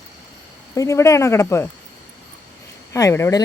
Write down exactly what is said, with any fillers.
അപ്പോൾ ഇനി ഇവിടെയാണോ കിടപ്പ്? ആ ഇവിടെ ഇവിടെ